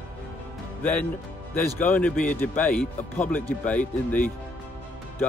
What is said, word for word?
then there's going to be a debate, a public debate in the